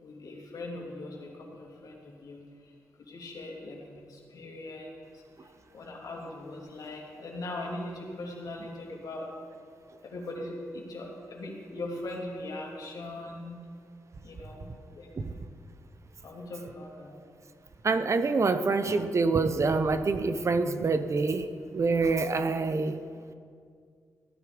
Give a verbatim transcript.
with a friend of yours becoming a friend of yours. Could you share like an experience? What how it was like? Then now I need you to personally talk about everybody's each o- every your friend's reaction. You know, I will talk about that. And I think my friendship day was, um, I think, a friend's birthday where I